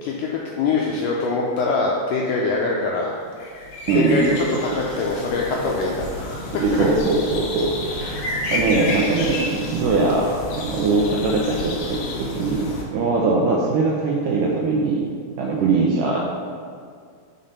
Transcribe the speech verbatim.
結局入手しようと思ったら定価より上がるから定価よりちょっと高くてもそれ買った方がいいかな。そうや、大阪でしたわざわざそれが買いたいがためにあのグリーン車